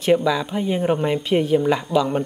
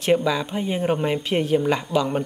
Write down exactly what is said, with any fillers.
เชื่อบาพยังเราไม่เพียยมหลักบังมัน